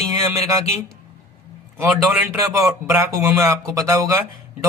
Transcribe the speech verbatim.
हैं अमेरिका की। और डोनाल्ड ट्रंप और बराक ओबामा, आपको पता होगा